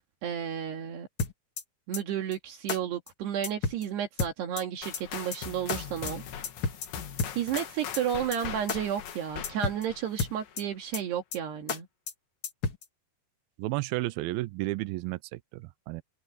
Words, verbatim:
Ee, müdürlük, C E O'luk, bunların hepsi hizmet zaten. Hangi şirketin başında olursan ol. Hizmet sektörü olmayan bence yok ya. Kendine çalışmak diye bir şey yok yani. O zaman şöyle söyleyebiliriz. Birebir hizmet sektörü. Hani